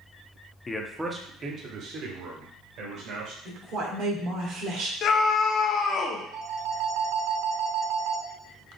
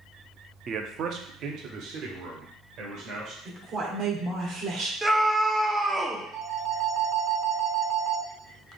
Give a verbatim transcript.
He had frisked into the sitting room and was now... It quite made my flesh... No!